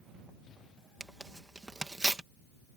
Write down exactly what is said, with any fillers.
(no speech)